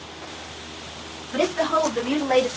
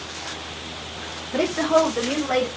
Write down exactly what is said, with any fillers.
But if the whole balloon laid